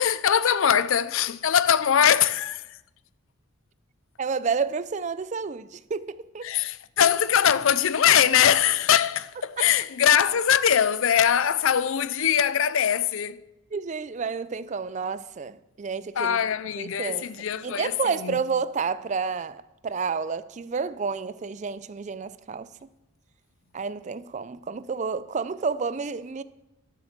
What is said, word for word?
Ela tá morta. Ela tá morta. É uma bela profissional da saúde. Tanto que eu não continuei, né? Graças a Deus, né? A, a saúde agradece. Gente, mas não tem como. Nossa, gente, aquele Ai, amiga, esse dia E foi depois, pra eu assim. voltar pra, pra aula, que vergonha. Eu falei, gente, eu mijei nas calças. Aí não tem como. Como que eu vou, como que eu vou me, me